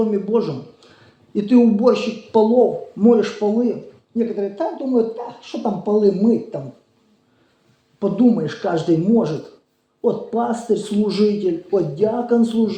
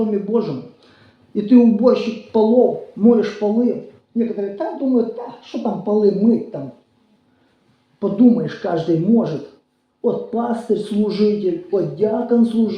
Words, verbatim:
в Доме Божьем, и ты уборщик полов, моешь полы. Некоторые так думают, да, что там полы мыть там. Подумаешь, каждый может. Вот пастырь, служитель, вот диакон, служитель.